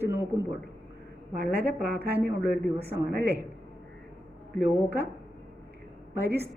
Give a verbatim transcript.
നോക്കുമ്പോൾ വളരെ പ്രാധാന്യമുള്ളൊരു ദിവസമാണല്ലേ. ലോക പരിസ്ഥിതി